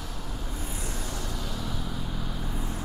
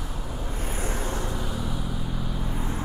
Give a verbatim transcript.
(no speech)